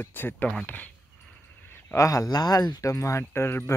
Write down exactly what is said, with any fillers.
अच्छे टमाटर, आह लाल टमाटर।